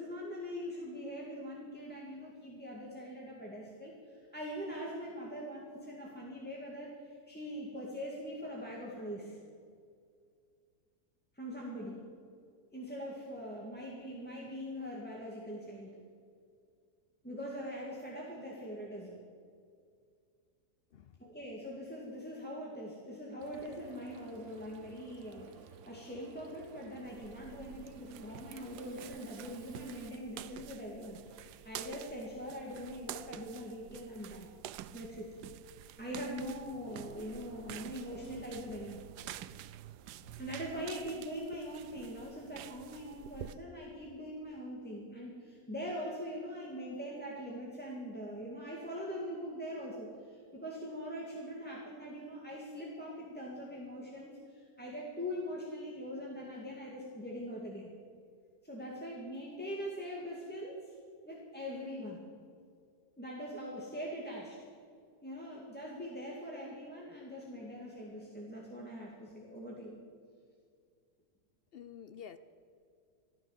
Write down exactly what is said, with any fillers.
This is not the way you should behave with one kid and you know keep the other child at a pedestal. I even asked my mother once in a funny way whether she purchased me for a bag of rice from somebody instead of uh, my, my being her biological child, because I was fed up with their favoritism. Okay, so this is this is how it is. This is how it is in my household. I'm very uh, ashamed of it, but then I cannot do anything. This is how my household is, and doesn't even maintain distance with everyone. I just ensure I do my work, I do my duty, and I'm done. That's it. I have no, you know, no emotional ties of anyone. And that is why I keep doing my own thing. Now since I found my own person, I keep doing my own thing. And there also, you know, I maintain that limits, and uh, you know, I follow the book there also. Because tomorrow it shouldn't happen that, you know, I slip up in terms of emotions, I get too emotionally close, and then again I risk getting hurt again. So that's why maintain a safe distance with everyone. That is how, stay detached. You know, just be there for everyone and just maintain a safe distance. That's what I have to say. Over to you. Mm, yes.